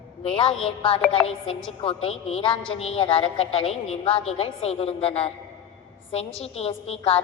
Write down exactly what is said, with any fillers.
விழா ஏற்பாடுகளை செஞ்சிக்கோட்டை வீராஞ்சநேயர் அறக்கட்டளை நிர்வாகிகள் செய்திருந்தனர். செஞ்சி டி எஸ் பி